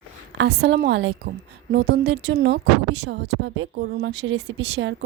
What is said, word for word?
আসসালামু আলাইকুম। নতুনদের জন্য খুবই সহজভাবে গরুর মাংসের রেসিপি শেয়ার